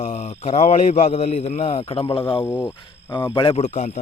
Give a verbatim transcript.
ಕರಾವಳಿ ಭಾಗದಲ್ಲಿ ಇದನ್ನು ಕಡಂಬಳಗಾವು, ಬಳೆ ಬುಡಕ ಅಂತ